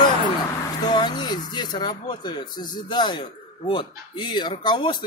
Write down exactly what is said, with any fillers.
Правильно, что они здесь работают, созидают. Вот. И руководство